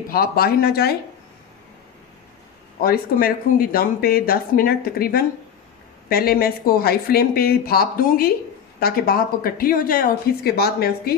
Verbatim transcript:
भाप बाहर ना जाए। और इसको मैं रखूँगी दम पे दस मिनट तकरीबन। पहले मैं इसको हाई फ्लेम पे भाप दूँगी ताकि भाप इकट्ठी हो जाए और फिर इसके बाद मैं उसकी